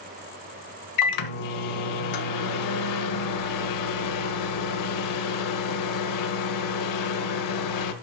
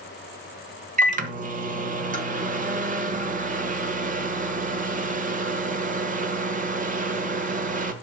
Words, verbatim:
(no speech)